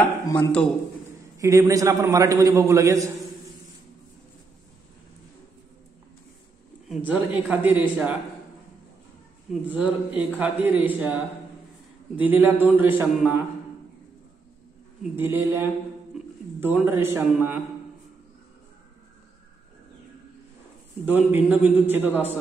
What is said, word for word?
म्हणतो. ही डेफिनेशन आपण मराठीमध्ये बघू लगेच. जर एखादी रेषा जर एखादी रेषा दिलेल्या दोन रेषांना दिलेल्या दोन रेषांना दोन भिन्न बिंदूत छेदत असेल